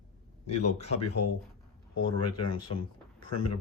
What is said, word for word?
Need a little cubby hole holder right there and some primitive